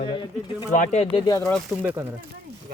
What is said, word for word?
ವಾಟೆ ಅಜ್ಜಿ ಅದ್ರೊಳಗೆ ತುಂಬಬೇಕಂದ್ರೆ